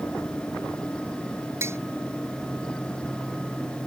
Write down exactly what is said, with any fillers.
(no speech)